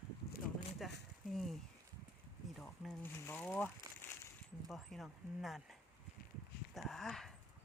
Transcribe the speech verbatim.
ดอกนึงจ้ะนี่นี่ดอกนึงเห็นบ่เห็นบ่พี่น้องนั่นตา